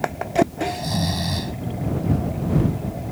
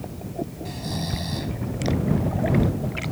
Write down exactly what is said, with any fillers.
(no speech)